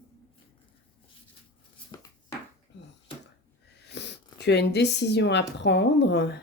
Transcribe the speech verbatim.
Tu as une décision à prendre.